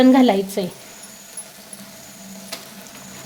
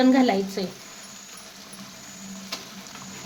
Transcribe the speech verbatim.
घालायचंय.